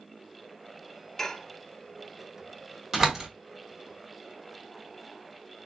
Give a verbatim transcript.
(no speech)